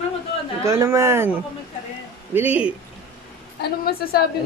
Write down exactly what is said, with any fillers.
Ikaw naman. Willie. Anong masasabi